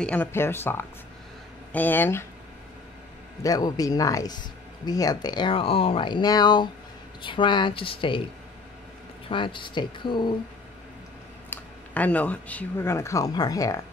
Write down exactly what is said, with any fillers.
and a pair of socks, and that will be nice. We have the arrow on right now, trying to stay trying to stay cool. I know she we're gonna comb her hair.